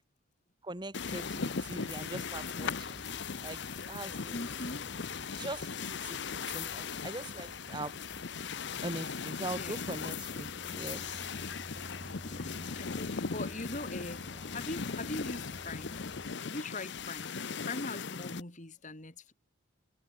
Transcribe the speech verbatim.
connected to the T V and just start watching. Like it has Mm-hmm. it's just beautiful to me. I just like the app, honestly. So I'll go for Okay. Netflix. Yes. Okay. But you know, eh, have you have you used Prime? Have you tried Prime? Prime has more movies than Netflix.